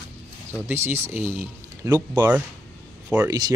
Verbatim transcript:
So this is a loop bar for easier